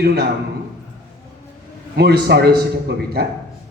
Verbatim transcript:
নাম মোৰ স্বৰচিত কবিতা